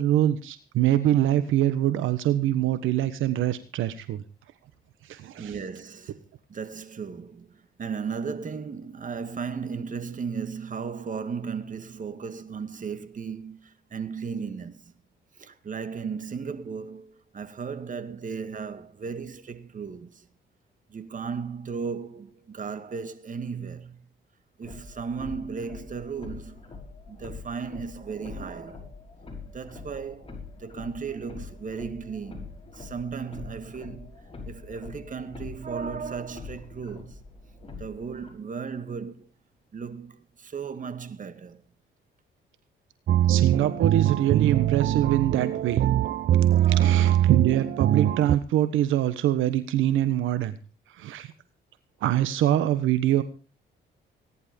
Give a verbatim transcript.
rules, maybe life here would also be more relaxed and less stressful. Yes, that's true. And another thing I find interesting is how foreign countries focus on safety and cleanliness. Like in Singapore, I've heard that they have very strict rules. You can't throw garbage anywhere. If someone breaks the rules, the fine is very high. That's why the country looks very clean. Sometimes I feel if every country followed such strict rules, the whole world would look so much better. Singapore is really impressive in that way. Their public transport is also very clean and modern. I saw a video